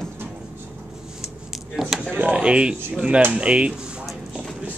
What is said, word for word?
eight, and then eight.